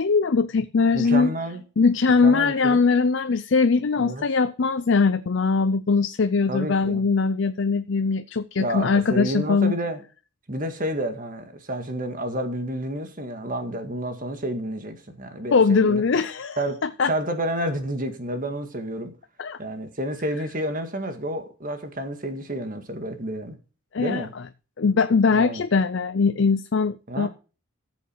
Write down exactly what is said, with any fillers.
Değil mi bu teknolojinin Mükemmel, mükemmel mükemmel bir şey. yanlarından bir sevgilin olsa Evet. yapmaz yani bunu. Aa, bu bunu seviyordur Tabii ben ki. bilmem ya da ne bileyim çok yakın Ya arkadaşı sevgilin olsa bir falan. de bir de şey der. Hani sen şimdi Azar Bülbül dinliyorsun ya, lan der. Bundan sonra şey dinleyeceksin. Yani benim Bob Dylan sevdiğim diye. Ser, Sertab Erener dinleyeceksin der. Ben onu seviyorum. Yani senin sevdiğin şeyi önemsemez ki. O daha çok kendi sevdiği şeyi önemser belki de yani. Değil Yani, mi? be- belki Yani. de hani insan Ya.